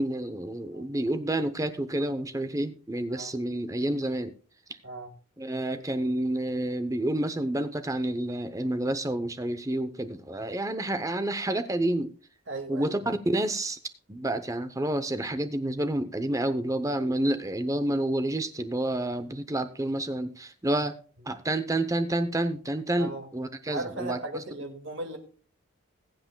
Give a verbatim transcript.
بيقول بقى نكات وكده ومش عارف ايه، من- بس اه من ايام زمان. اه آه، كان آه، بيقول مثلا بقى نكات عن ال- المدرسة ومش عارف ايه وكده، آه، يعني ح- يعني حاجات قديمة. ايوه ايوه وطبعا الناس بقت يعني خلاص الحاجات دي بالنسبة لهم قديمة قوي، اللي هو بقى من اللي هو مانولوجيست، اللي هو بتطلع بتقول مثلا اللي هو تن تن تن تن تن تن تن اه. وهكذا، عارف انا وبعد الحاجات كده اللي مملة.